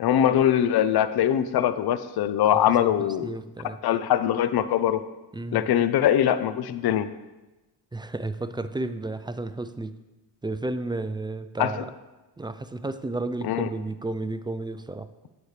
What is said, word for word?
هم دول اللي هتلاقيهم ثبتوا، بس اللي هو اه سبع عملوا سنين وبتاع. حتى لحد لغاية ما كبروا. لكن أمم. الباقي لا، ما جوش الدنيا. فكرتني بحسن حسني في فيلم آه، حسن. بتاع آه، حسن حسني ده راجل مم. كوميدي كوميدي كوميدي بصراحة.